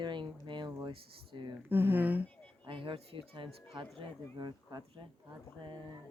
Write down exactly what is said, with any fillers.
Hearing male voices too. Mm-hmm. I heard a few times padre, the word padre, padre.